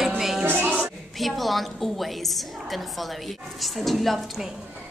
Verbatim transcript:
Me. People aren't always gonna follow you. You said you loved me.